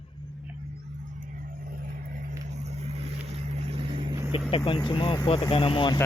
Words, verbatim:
ఇట్ట కొంచెము పూతకనము అంట